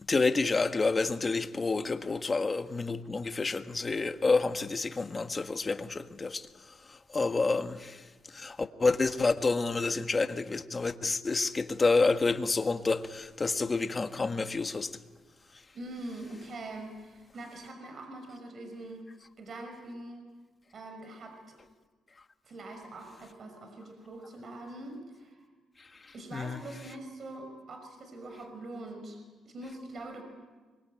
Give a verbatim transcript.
Theoretisch ja, klar, weil es natürlich pro, ich glaub, pro zwei Minuten ungefähr schalten sie, äh, haben sie die Sekundenanzahl, was Werbung schalten darfst. Aber, ähm, aber das war dann nochmal das Entscheidende gewesen. Aber es, es geht der Algorithmus so runter, dass du sogar wie kaum, kaum mehr Views hast. Mm, okay. Na, ich habe mir auch manchmal so diesen Gedanken ähm, gehabt, vielleicht auch etwas auf YouTube hochzuladen. Ich weiß bloß nicht so, ob sich das überhaupt lohnt. Ich muss, ich glaube, du